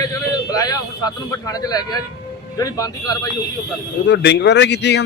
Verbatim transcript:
ਜਿਹੜੇ ਬੁਲਾਇਆ ਹੁਣ ਸੱਤ ਨੰਬਰ ਥਾਣੇ 'ਚ ਲੈ ਗਿਆ ਜੀ, ਜਿਹੜੀ ਬੰਦੀ ਕਾਰਵਾਈ ਹੋਊਗੀ ਉਹ ਕਰ। ਉਹ ਡਿੰਗ ਵਗੈਰਾ ਕੀਤੀ